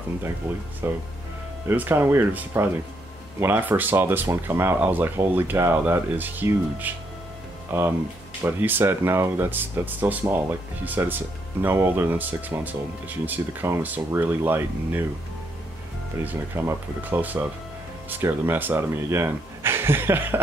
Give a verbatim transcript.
them, thankfully. So it was kind of weird. It was surprising. When I first saw this one come out, I was like, holy cow, that is huge. Um, but he said, no, that's that's still small. Like he said, it's no older than six months old. As you can see, the comb is still really light and new. But he's going to come up with a close-up, scare the mess out of me again.